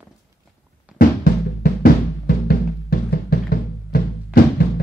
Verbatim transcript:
(no speech)